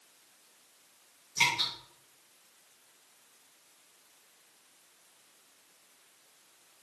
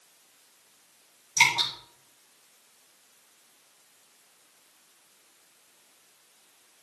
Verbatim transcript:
(no speech)